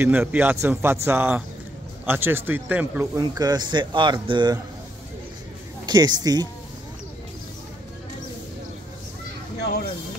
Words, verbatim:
În piață, în fața acestui templu, încă se ard chestii.